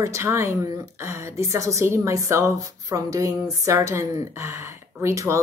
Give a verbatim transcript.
over time uh, disassociating myself from doing certain uh, rituals